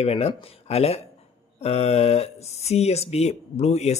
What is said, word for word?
வேணாம் அதில் CSB blue S